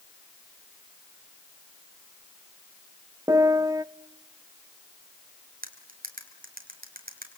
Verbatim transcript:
(no speech)